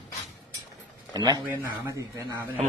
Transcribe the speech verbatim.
เห็นไหมเวียนหนามาสิเวียนหนาไปไหน